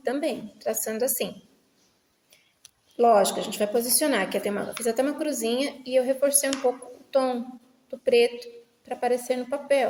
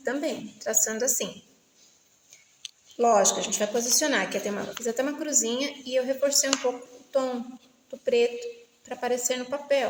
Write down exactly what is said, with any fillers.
também, traçando assim. Lógico, a gente vai posicionar aqui, eu fiz até uma cruzinha e eu reforcei um pouco o tom do preto para aparecer no papel.